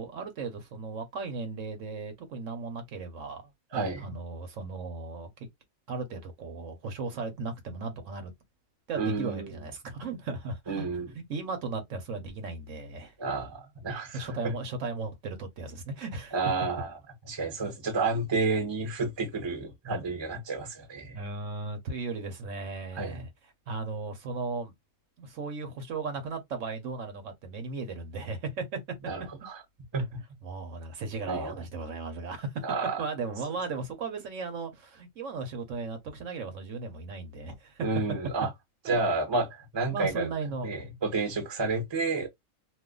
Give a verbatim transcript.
ある程度その若い年齢で特に何もなければ、はい。あの、その、けある程度こう、保証されてなくてもなんとかなるってはうできるわけじゃないん。ですか。うん。今となってはそれはできないんで、ああ、なる書体も、ほど。書体持ってるとってやつですね。ああ、確かにそうです。ちょっと安定に降ってくる感じにはなっちゃいますようね。ーん、というよりですはい。ね、あの、その、そういう保証がなくなった場合どうなるのかって目に見えてるんで なるほど。もう、なんか世知辛い話あでございますが あ、まあああ、でも、まあまあでもそうです。そこは別にあの、今の仕事に納得しなければそのじゅうねんもいないんで うん。あ、じゃあ、まあ、何まあそれ回かなりの、ね、ご転職されて、